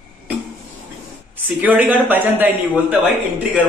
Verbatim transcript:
Security guard पहचानता ही नहीं, बोलता भाई एंट्री करो।